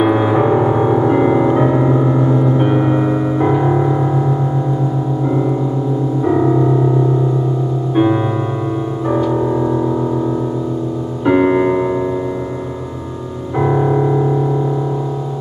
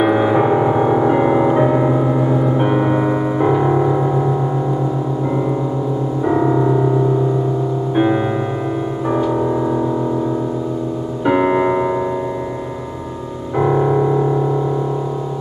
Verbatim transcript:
(no speech)